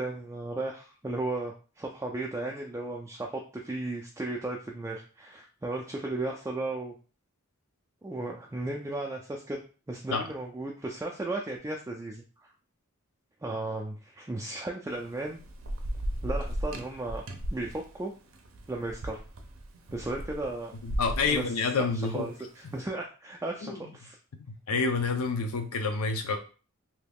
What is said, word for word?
أنا رايح اللي هو صفحة بيضة، يعني اللي هو مش هحط فيه ستيريوتايب في دماغي. أنا قلت شوف اللي بيحصل بقى و... ونبني بقى على أساس كده. بس ده مين اللي اه موجود، بس في نفس الوقت هي في ناس لذيذة. آم... بس في حاجة في الألمان لا لاحظتها إن هما بيفكوا لما يسكروا، بس غير كده اه اي بني ناس ادم قفشة خالص. بيفك. قفشة خالص. اي بني ادم بيفك لما يشكر.